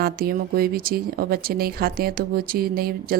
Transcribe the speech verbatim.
बनाती हूँ मैं कोई भी चीज़ और बच्चे नहीं खाते हैं तो वो चीज़ नहीं जल्दी